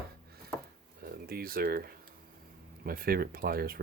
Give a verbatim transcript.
And these are my favorite pliers for